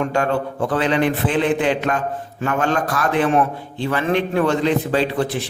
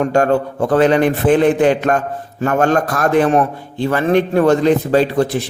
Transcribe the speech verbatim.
ఉంటారు. ఒకవేళ నేను ఫెయిల్ అయితే ఎట్లా, నా వల్ల కాదేమో, ఇవన్నిటిని వదిలేసి బయటకు వచ్చేసి